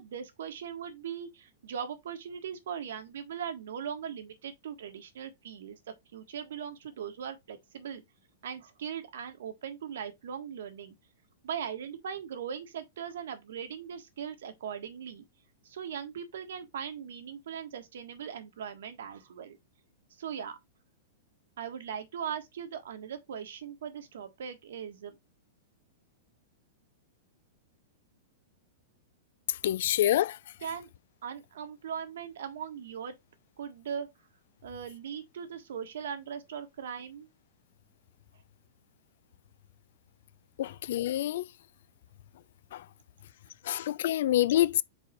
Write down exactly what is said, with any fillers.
this question would be job opportunities for young people are no longer limited to traditional fields. The future belongs to those who are flexible and skilled and open to lifelong learning. By identifying growing sectors and upgrading their skills accordingly, so young people can find meaningful and sustainable employment as well. So yeah, I would like to ask you the another question for this topic is Please share. can unemployment among youth could uh, uh, lead to the social unrest or crime? Okay. Okay, maybe it's